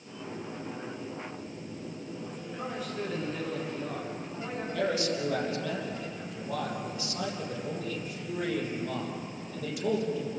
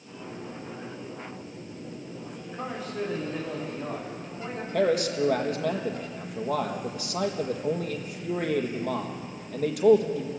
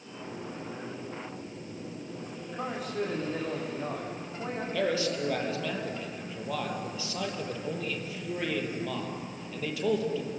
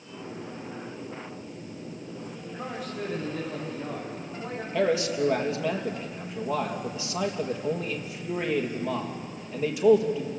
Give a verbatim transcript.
Harris drew out his map again after a while, but the sight of it only infuriated the mob, and they told him to